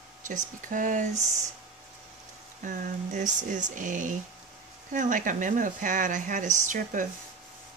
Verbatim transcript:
just because um, this is a kind of like a memo pad. I had a strip of